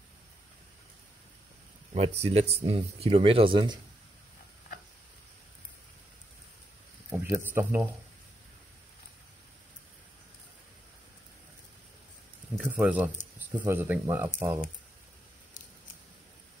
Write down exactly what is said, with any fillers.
weil es die letzten Kilometer sind, ob ich jetzt doch noch ein Kyffhäuser, das Kyffhäuser-Denkmal abfahre.